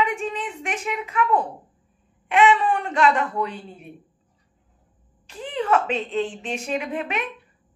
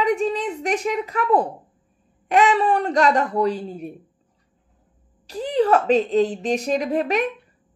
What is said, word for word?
জিনিস দেশের খাবো, এমন গাধা হইনি রে। কি হবে এই দেশের ভেবে